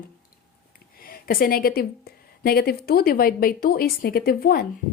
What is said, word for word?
Kasi negative, negative two divided by two is negative one.